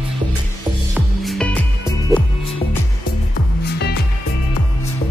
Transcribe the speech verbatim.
(no speech)